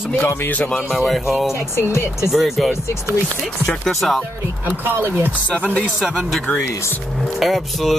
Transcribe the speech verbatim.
Some gummies. I'm on my way home. Very good. Check this out. I'm calling you. seventy-seven degrees. Absolutely.